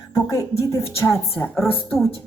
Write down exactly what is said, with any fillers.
Поки діти вчаться, ростуть,